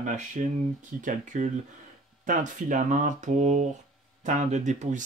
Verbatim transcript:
machine qui calcule tant de filaments pour tant de dépositions